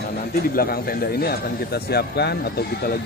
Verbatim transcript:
Nah, nanti di belakang tenda ini akan kita siapkan atau kita lagi